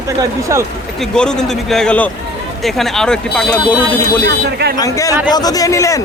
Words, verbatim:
টাকায় বিশাল একটি গরু কিন্তু বিক্রি হয়ে গেল। এখানে আরো একটি পাগলা গরু যদি বলি, আঙ্কেল কত দিয়ে নিলেন?